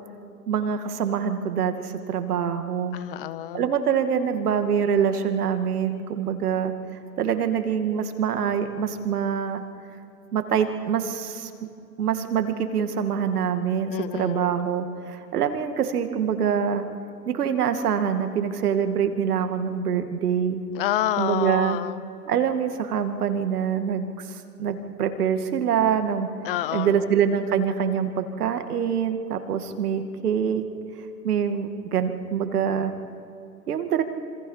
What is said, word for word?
Mga kasamahan ko dati sa trabaho. Oo. Alam mo talaga nagbago yung relasyon namin kumbaga talagang naging mas maay mas ma ma-tight mas mas madikit yung samahan namin sa Mm. trabaho. Alam mo yun kasi kumbaga di ko inaasahan na pinag-celebrate nila ako ng birthday. Kumbaga Ah. alam mo yun sa company na nags nag-prepare sila ng nagdala Oo. sila ng kanya-kanyang pagkain, tapos may cake, may gan kumbaga yung talagang